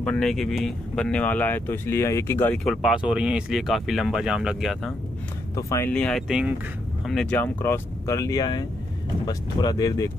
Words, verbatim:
बनने के भी बनने वाला है, तो इसलिए एक ही गाड़ी केवल पास हो रही है, इसलिए काफ़ी लंबा जाम लग गया था। तो फाइनली आई थिंक हमने जाम क्रॉस कर लिया है, बस थोड़ा देर देख